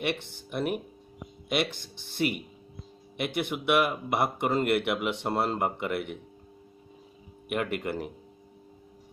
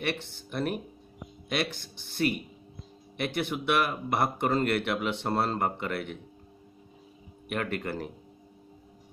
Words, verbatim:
X आणि x सी याचे सुद्धा भाग करून घ्यायचे, आपल्याला समान भाग करायचे या ठिकाणी.